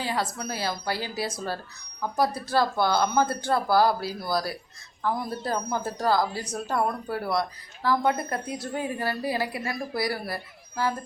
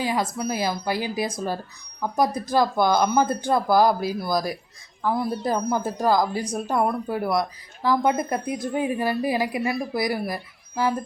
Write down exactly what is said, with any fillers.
என் ஹஸ்பண்டும் என் பையன்கிட்டே சொல்லுவார், அப்பா திட்டுறாப்பா அம்மா திட்டுறாப்பா அப்படின்னுவார். அவன் வந்துட்டு அம்மா திட்டுறா அப்படின்னு சொல்லிட்டு அவனும் போயிடுவான். நான் பாட்டு கத்திட்டு இருப்பேன். இதுங்க ரெண்டு எனக்கு என்னென்னு போயிடுங்க. நான் வந்துட்டு